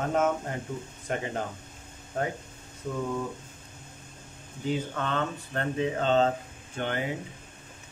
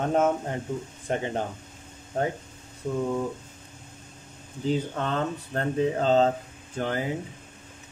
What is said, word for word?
one arm and to second arm, right? So these arms, when they are joined,